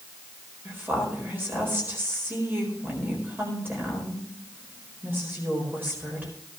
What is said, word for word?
Your father has asked to see you when you come down, Missus Yule whispered.